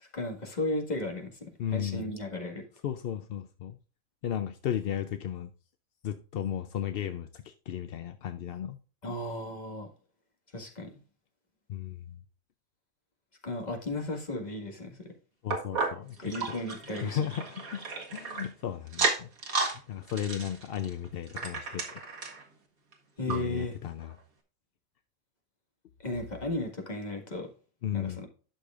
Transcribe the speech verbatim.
なんかそういう手があるんですね。うん、配信見ながらやる。そうそうそうそう。で、なんか一人でやるときもずっともうそのゲームつきっきりみたいな感じなの。ああ、確かに。うん。しかも飽きなさそうでいいですね、それ。そうそうそう。有効に使えるし。そうなんですよ。なんかそれでなんかアニメ見たりとかもしてて。えー、やってたな。え、なんかアニメとかになると、うん、なんかその、